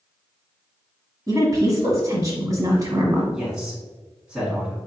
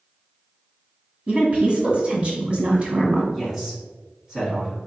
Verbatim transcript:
Even peaceful detention was not too harmful. Yes, said Otto.